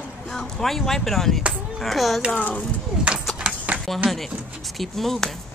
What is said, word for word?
No. Why you wipe it on it? Because, right. um... one hundred. Just keep it moving.